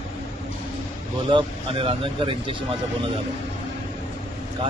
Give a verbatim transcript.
घोलप आणि रांजणकर यांच्याशी माझं बोलणं झालं.